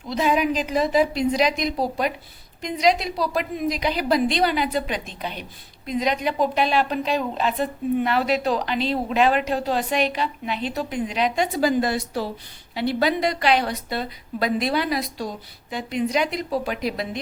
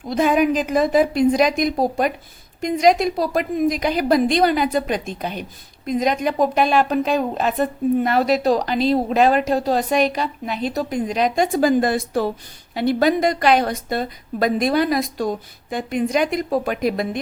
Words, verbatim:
उदाहरण घेतलं तर पिंजऱ्यातील पोपट. पिंजऱ्यातील पोपट म्हणजे काय, हे बंदीवानाचं प्रतीक आहे. पिंजऱ्यातल्या पोपटाला आपण काय असं नाव देतो आणि उघड्यावर ठेवतो असं आहे का? नाही, तो पिंजऱ्यातच बंद असतो. आणि बंद काय असतं? बंदीवान असतो. तर पिंजऱ्यातील पोपट हे बंदी